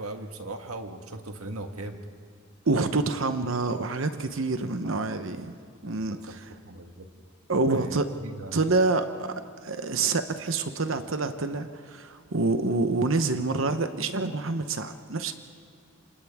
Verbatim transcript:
قوي بصراحة، وشورت وفانلة وكاب. وخطوط حمراء وحاجات كتير من النوعية دي. مم. هو ط- فاهم طلع. انت. السقا تحسه طلع طلع طلع و... و... ونزل مرة واحدة شبه محمد سعد نفس